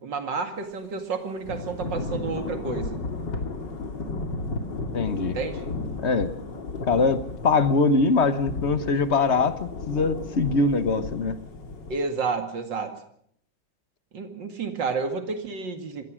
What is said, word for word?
uma marca, sendo que a sua comunicação tá passando outra coisa. Entendi. Entende? É, o cara pagou ali, imagina que não seja barato, precisa seguir o negócio, né? Exato, exato. Enfim, cara, eu vou ter que desligar.